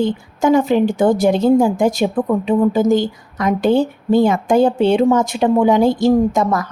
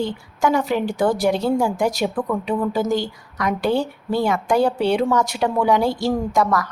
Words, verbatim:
తన ఫ్రెండ్తో జరిగిందంతా చెప్పుకుంటూ ఉంటుంది. అంటే మీ అత్తయ్య పేరు మార్చటం మూలానే ఇంత మహా